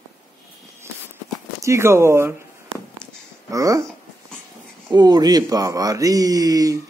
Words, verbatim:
কি খবর? ওরে বাবা রে।